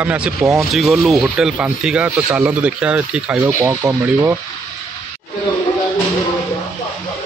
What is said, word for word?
आम आसी पहुँची गलु होटेल पांथिका। तो चलते देखिए ये खाइबा कौन कौन मिल।